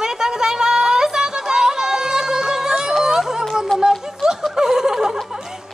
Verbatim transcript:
おめでとうございます。ありがとうございます。もう泣きそう。